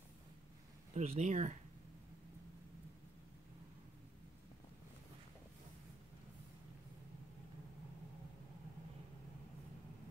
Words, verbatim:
There's an ear.